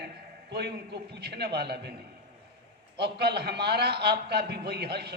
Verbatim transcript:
कोई उनको पूछने वाला भी नहीं। और कल हमारा आपका भी वही हश्र